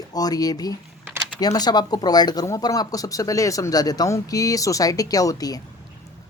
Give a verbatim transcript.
और ये भी, ये मैं सब आपको प्रोवाइड करूँगा। पर मैं आपको सबसे पहले ये समझा देता हूँ कि सोसाइटी क्या होती है।